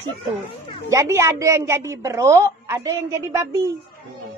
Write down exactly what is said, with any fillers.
situ. Jadi ada yang jadi bro, ada yang jadi babi.